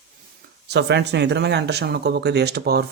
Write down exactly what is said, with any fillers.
so friends, ನೀವು ಇದ್ರ ಮೇಲೆ ಅಂಡರ್ಸ್ಟ್ಯಾಂಡ್ ಮಾಡ್ಕೋಬೇಕು ಇದು ಎಷ್ಟು ಪವರ್ಫುಲ್